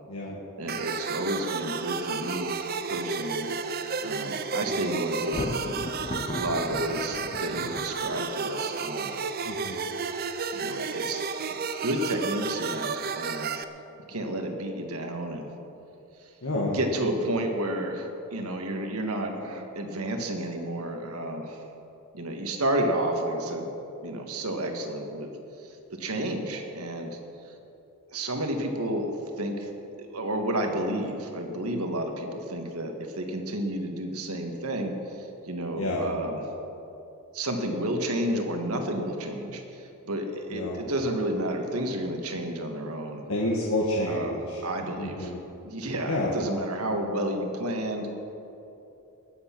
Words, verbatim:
Yeah. And it's always been important for me personally. Um, I stay with the Bible as they describe to us. Mm-hmm. You know, it's good techniques, you know. You can't let it beat you down and no. get to a point where, you know, you're you're not advancing anymore. Um, you know, you started off, like I said, you know, so excellent with the change, and so many people think, or what I believe, I believe a lot of people think that if they continue to do the same thing, you know, yeah. um, something will change or nothing will change. But it, yeah. it doesn't really matter. Things are going to change on their own. Things will change. Uh, I believe. Yeah, yeah, it doesn't matter how well you planned.